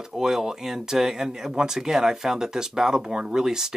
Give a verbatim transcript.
oil, and uh, and once again I found that this Battleborn really stays